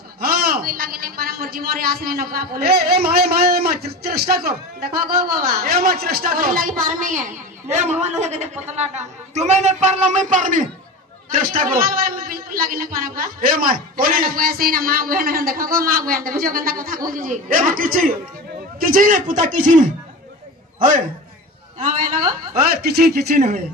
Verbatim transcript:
हां ओइ लागे ने पाना मोर जीवन रे आसने नबा बोले ए ए माए माए मा चेष्टा कर देखो गो बाबा ए मा चेष्टा कर ओइ लागे पार में है ए भगवान हो के पतलाटा तुम्हें ने पारला मैं पार में चेष्टा करो बिल्कुल लागे ने पाना बा ए माए ओली वैसे ना मां बहन न देखो गो मां बहन बुझो गंदा कथा कहू जी ए किछि किछि ने पुता किछि ने होय हां भाई लगो ए किछि किछि ने होय